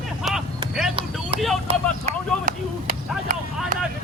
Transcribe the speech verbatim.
ဟာဘယ်သူဒူတယောက်တော့မှခေါင်းတော့မရှိဘူးဒါကြောင့်အာနာ